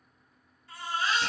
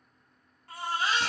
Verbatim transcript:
(no speech)